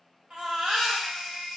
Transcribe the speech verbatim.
(no speech)